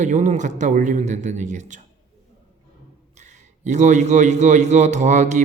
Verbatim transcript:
요 놈 갖다 올리면 된다는 얘기겠죠. 이거 이거 이거 이거 더하기